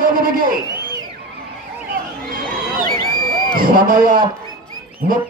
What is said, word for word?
ಸಮಯ